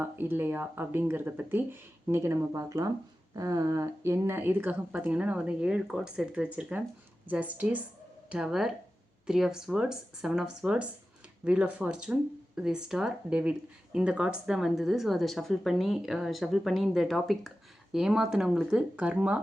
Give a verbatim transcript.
இல்லையா அப்படிங்கிறத பற்றி இன்றைக்கி நம்ம பார்க்கலாம். என்ன இதுக்காக பார்த்தீங்கன்னா நான் ஒரு ஏழு கோட்ஸ் எடுத்து வச்சுருக்கேன். Justice, tower, three of swords, seven of swords, wheel of fortune, the star, devil. இந்த கார்ட்ஸ் தான் வந்தது. ஸோ அதை ஷஃபில் பண்ணி ஷஃபில் பண்ணி இந்த டாபிக் ஏமாத்தினவங்களுக்கு கர்மா